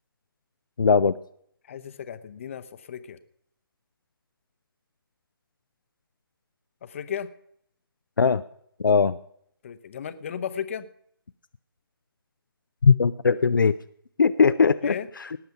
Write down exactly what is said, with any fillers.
لا برضه. حاسسك هتدينا في افريقيا. افريقيا. ها. اه. أفريقيا. جمال- جنوب افريقيا. انت عارف منين؟ ايه.